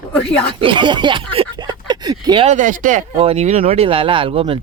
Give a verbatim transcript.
ಕೇಳಿದೆ ಅಷ್ಟೇ. ಓ ನೀವಿನ್ನೂ ನೋಡಿಲ್ಲ ಅಲ್ಲ, ಅಲ್ಗೋಮೆ